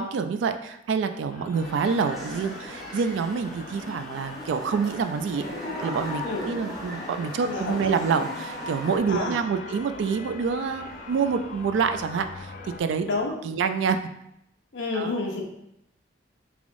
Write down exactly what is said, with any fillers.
kiểu như vậy, hay là, kiểu, mọi người khóa lẩu riêng. Riêng nhóm mình thì thi thoảng là, kiểu, không nghĩ ra món gì ấy, thì bọn mình cũng nghĩ là, ừm, bọn mình chốt hôm nay làm lẩu, kiểu, mỗi đứa mang một tí, một tí, mỗi đứa, ơ, mua một một loại chẳng hạn, thì cái đấy Đúng. kỳ nhanh nha. Ừm. Đó.